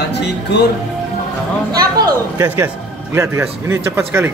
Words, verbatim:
Cikur. Apa lo? Guys, guys, lihat guys, ini cepat sekali.